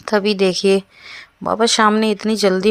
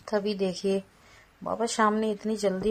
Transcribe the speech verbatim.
तभी देखिए वापस शाम ने इतनी जल्दी